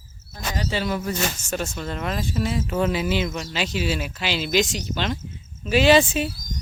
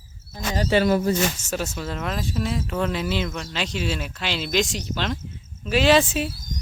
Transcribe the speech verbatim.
અને અત્યારમાં બધું સરસ મજાનું વાળે છે ને ઢોરને નીણ પણ નાખી દીધી ને ખાઈને બેસી પણ ગયા છે.